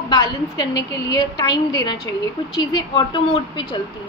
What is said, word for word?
Balance करने के लिए टाइम देना चाहिए। कुछ चीज़ें ऑटो मोड पे चलती हैं,